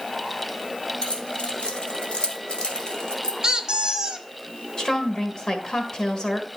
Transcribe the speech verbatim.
Strong drinks like cocktails are